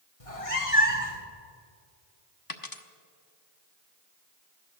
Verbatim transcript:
(no speech)